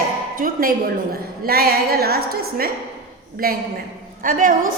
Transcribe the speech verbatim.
झूठ नहीं बोलूँगा, लाए आएगा लास्ट इसमें ब्लैंक में। अब है उस